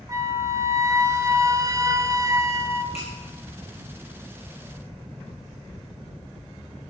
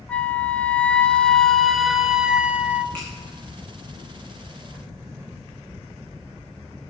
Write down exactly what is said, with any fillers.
(no speech)